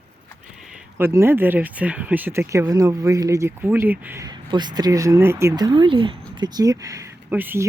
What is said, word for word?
Одне деревце, ось таке воно в вигляді кулі пострижене. І далі такі ось